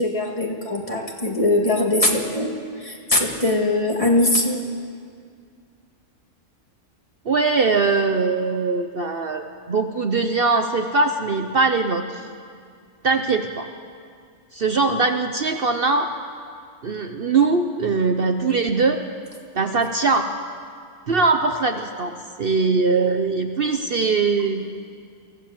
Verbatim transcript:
de garder le contact et de garder cette, cette euh, amitié. Ouais, euh, bah, beaucoup de liens s'effacent, mais pas les nôtres. T'inquiète pas. Ce genre d'amitié qu'on a, nous, euh, bah, tous les deux, bah, ça tient. Peu importe la distance. Et, euh, et puis, c'est...